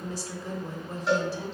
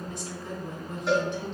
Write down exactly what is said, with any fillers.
Mister Goodwood what he intended.